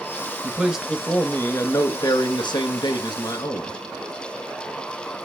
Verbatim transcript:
He placed before me a note bearing the same date as my own.